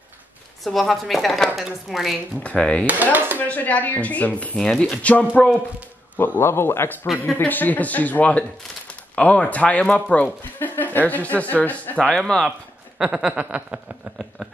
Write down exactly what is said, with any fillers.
So we'll have to make that happen this morning. Okay. What else? Do you want to show Daddy your and treats? Some candy. A jump rope. What level expert do you think she is? She's what? Oh, a tie him up rope. There's your sisters. Tie him up.